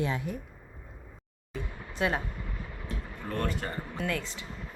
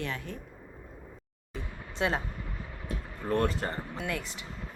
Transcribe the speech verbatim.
आहे. चला नेक्स्ट